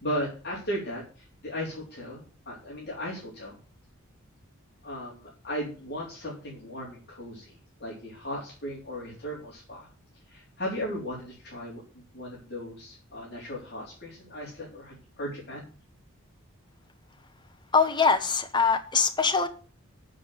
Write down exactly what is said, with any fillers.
But after that, the ice hotel, uh, I mean the ice hotel, um, I'd want something warm and cozy, like a hot spring or a thermal spa. Have you ever wanted to try w- one of those uh, natural hot springs in Iceland or or Japan? Oh, yes, uh, especially